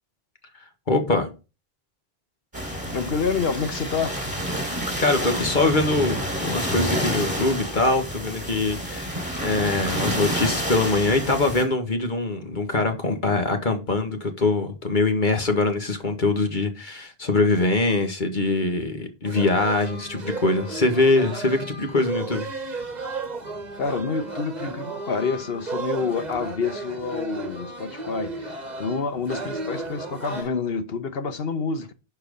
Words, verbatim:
Opa, Tranquilo, Miguel? Como é que você tá? cara, eu tô aqui só vendo umas coisinhas no YouTube e tal, tô vendo aqui é, umas notícias pela manhã e tava vendo um vídeo de um, de um cara acom- a- acampando, que eu tô, tô meio imerso agora nesses conteúdos de sobrevivência, de viagem, esse tipo de coisa. Você vê, você vê que tipo de coisa no YouTube? Cara, no YouTube, por incrível que pareça, eu sou meio avesso ao Spotify. Então, uma das principais coisas que eu acabo vendo no YouTube acaba sendo música.